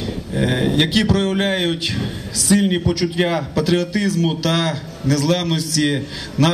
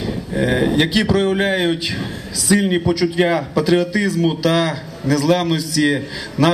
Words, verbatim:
які проявляють сильні почуття патріотизму та незламності